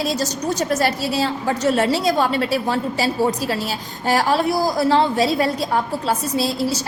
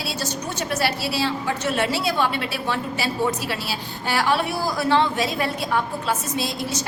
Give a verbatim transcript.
लिए just two chapters add किए गए हैं, बट जो लर्निंग है वो आपने बेटे वन टू टेन कोर्स की करनी है। All of you now very well कि आपको क्लासेस में इंग्लिश